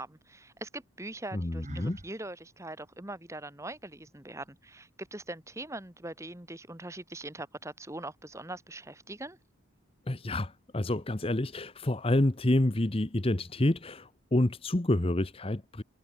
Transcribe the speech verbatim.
haben. Es gibt Bücher, die durch ihre Mhm. Vieldeutigkeit auch immer wieder dann neu gelesen werden. Gibt es denn Themen, bei denen dich unterschiedliche Interpretationen auch besonders beschäftigen? Äh, ja, also ganz ehrlich, vor allem Themen wie die Identität und Zugehörigkeit